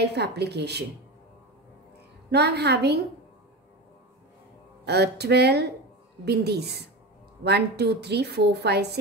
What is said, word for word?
application. Now I am having uh, twelve bindis. one, two, three, four, five, six.